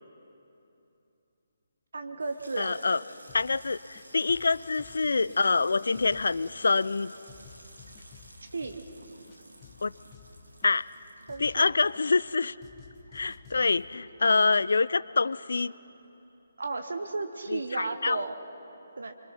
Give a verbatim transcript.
三个字。呃呃，三个字。第一个字是呃，我今天很生气。我啊，第二个字是，对，呃，有一个东西。哦，是不是气压过？是吗？